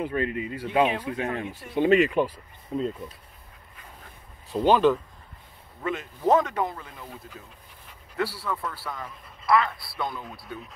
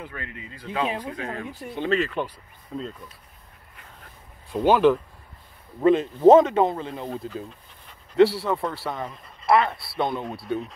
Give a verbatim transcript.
Ready to eat. These are dogs. These are animals. So let me get closer. Let me get closer. So Wanda, really, Wanda don't really know what to do. This is her first time. I don't know what to do.